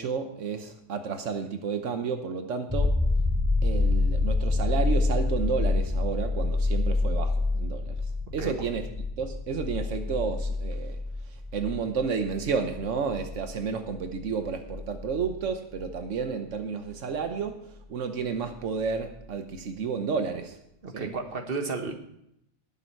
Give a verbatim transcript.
es atrasar el tipo de cambio, por lo tanto el, nuestro salario es alto en dólares ahora cuando siempre fue bajo en dólares. Okay. Eso tiene efectos, eso tiene efectos eh, en un montón de dimensiones, ¿no? Este, hace menos competitivo para exportar productos, pero también en términos de salario uno tiene más poder adquisitivo en dólares. Okay. ¿Sí? ¿Cuánto es el salario?